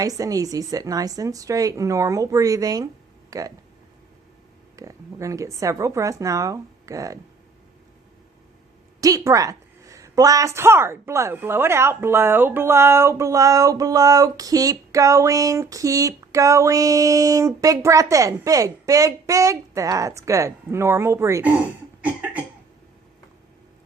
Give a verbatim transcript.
Nice and easy. Sit nice and straight. Normal breathing. Good. Good. We're going to get several breaths now. Good. Deep breath. Blast hard. Blow. Blow it out. Blow, blow, blow, blow. Keep going. Keep going. Big breath in. Big, big, big. That's good. Normal breathing.